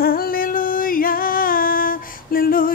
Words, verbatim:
Hallelujah, hallelujah.